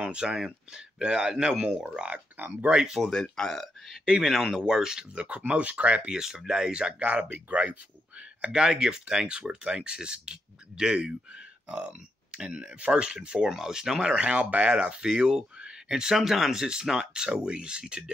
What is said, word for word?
what I'm saying? But uh, no more. I, I'm grateful that uh, even on the worst, of the most crappiest of days, I got to be grateful. I got to give thanks where thanks is due. Um, and first and foremost, no matter how bad I feel, and sometimes it's not so easy to do.